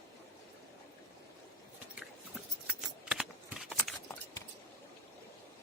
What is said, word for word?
(no speech)